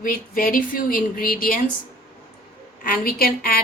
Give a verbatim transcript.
with very few ingredients, and we can add